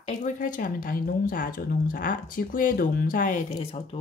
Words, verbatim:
에그리컬처 하면 당연히 농사죠. 농사. 지구의 농사에 대해서도